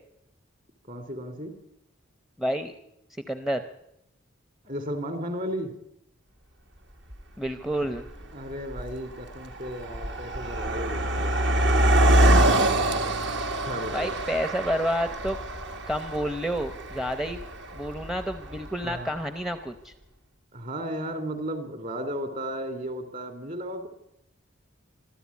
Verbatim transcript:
कौन सी कौन सी? भाई सिकंदर। जो सलमान खान वाली? बिल्कुल। अरे भाई कसम से यार, कैसे बर्बाद हो गया भाई। सॉरी भाई भाई। पैसा बर्बाद तो कम बोल रहे हो, ज्यादा ही बोलूं ना तो बिल्कुल ना हाँ कहानी ना कुछ। हाँ यार, मतलब राजा होता है, ये होता है, मुझे लगा